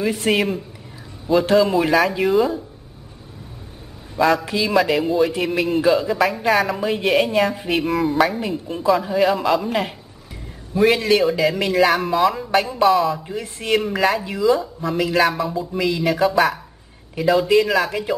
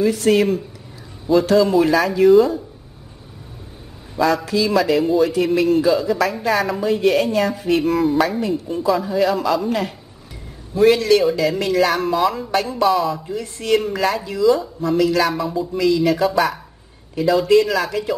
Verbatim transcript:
túi sim vừa thơm mùi lá dứa. Và khi mà để nguội thì mình gỡ cái bánh ra nó mới dễ nha, vì bánh mình cũng còn hơi ấm ấm này. Nguyên liệu để mình làm món bánh bò chuối xiêm lá dứa mà mình làm bằng bột mì này các bạn. Thì đầu tiên là cái chỗ